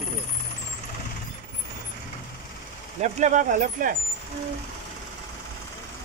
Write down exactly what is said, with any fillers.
left ले भागा left ले